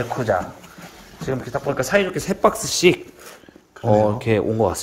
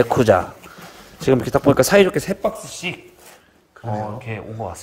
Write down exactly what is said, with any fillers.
크루자 지금 이렇게 딱 보니까 사이좋게 세 박스씩 어, 이렇게 온 것 같습니다.